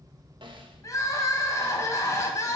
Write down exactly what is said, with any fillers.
(no speech)